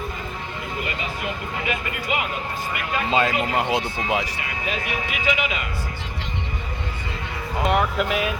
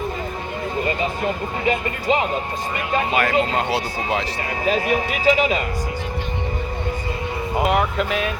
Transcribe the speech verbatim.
Маємо нагоду побачити. Our command